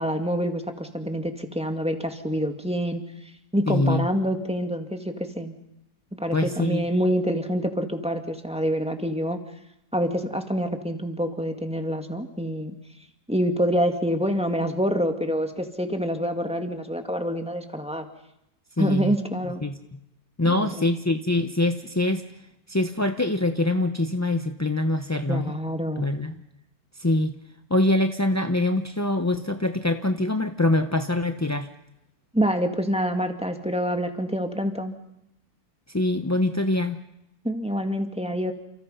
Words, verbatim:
al móvil o estar constantemente chequeando a ver qué ha subido quién, ni Ujú. comparándote. Entonces, yo qué sé, me parece Pues sí. también muy inteligente por tu parte. O sea, de verdad que yo a veces hasta me arrepiento un poco de tenerlas, ¿no? Y, y podría decir, bueno, me las borro, pero es que sé que me las voy a borrar y me las voy a acabar volviendo a descargar. ¿Sabes? Sí, Claro. sí, sí. No No, sé. sí, sí, sí, sí es, sí es, sí es fuerte y requiere muchísima disciplina no hacerlo, ¿eh? La Claro. verdad. Sí. Oye, Alexandra, me dio mucho gusto platicar contigo, me- pero me paso a retirar. Vale, pues nada, Marta, espero hablar contigo pronto. Sí, bonito día. Igualmente, adiós.